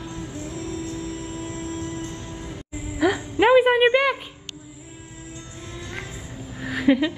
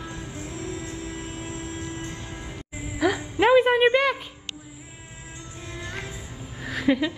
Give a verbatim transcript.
Now he's on your back.